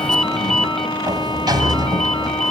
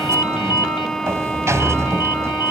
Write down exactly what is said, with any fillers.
(no speech)